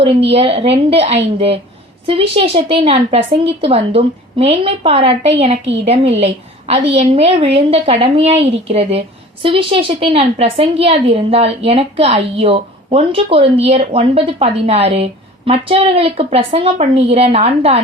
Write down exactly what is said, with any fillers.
கொரிந்தியர் ரெண்டு ஐந்து. சுவிசேஷத்தை நான் பிரசங்கித்து வந்தும் மேன்மை பாராட்ட எனக்கு இடமில்லை. அது என்மேல் விழுந்த கடமையாயிருக்கிறது. சுவிசேஷத்தை நான் பிரசங்கியாதிருந்தால் எனக்கு ஐயோ. ஒன்று கொரிந்தியர் ஒன்பது பதினாறு. மற்றவர்களுக்கு பிரசங்கம் பண்ணுகிற நான் தான்